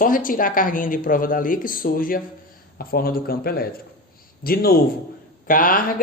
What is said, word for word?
Só retirar a carguinha de prova dali que surge a, a forma do campo elétrico. De novo, carga